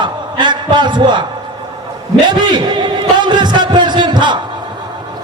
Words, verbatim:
act पास हुआ, मैं भी कांग्रेस का प्रेसिडेंट था,